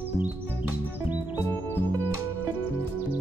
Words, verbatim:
(no speech)